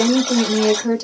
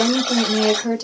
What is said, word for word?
Anything that may occur